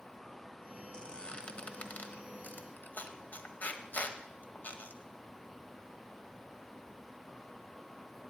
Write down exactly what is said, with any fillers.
(no speech)